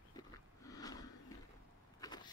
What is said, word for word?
(no speech)